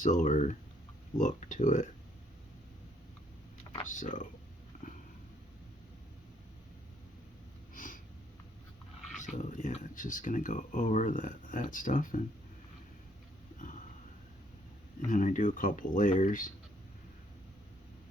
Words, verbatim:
silver look to it. So so yeah, it's just gonna go over that that stuff, and uh, and then I do a couple layers.